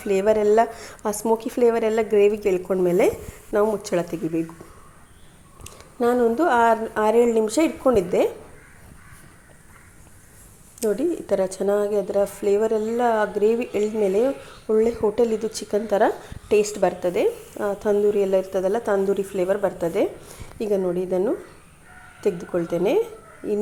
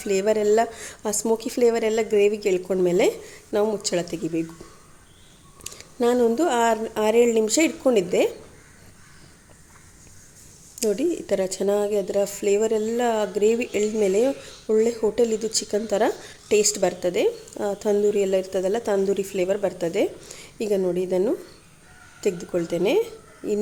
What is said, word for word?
ಫ್ಲೇವರೆಲ್ಲ ಆ ಸ್ಮೋಕಿ ಫ್ಲೇವರೆಲ್ಲ ಗ್ರೇವಿಗೆ ಎಳ್ಕೊಂಡ್ಮೇಲೆ ನಾವು ಮುಚ್ಚಳ ತೆಗಿಬೇಕು. ನಾನೊಂದು ಆರು ಆರೇಳು ನಿಮಿಷ ಇಟ್ಕೊಂಡಿದ್ದೆ. ನೋಡಿ ಈ ಥರ ಚೆನ್ನಾಗಿ ಅದರ ಫ್ಲೇವರೆಲ್ಲ ಗ್ರೇವಿ ಎಳ್ದ್ಮೇಲೆ ಒಳ್ಳೆ ಹೋಟೆಲಿದು ಚಿಕನ್ ಥರ ಟೇಸ್ಟ್ ಬರ್ತದೆ. ತಂದೂರಿ ಎಲ್ಲ ಇರ್ತದಲ್ಲ, ತಂದೂರಿ ಫ್ಲೇವರ್ ಬರ್ತದೆ. ಈಗ ನೋಡಿ ಇದನ್ನು ತೆಗೆದುಕೊಳ್ತೇನೆ.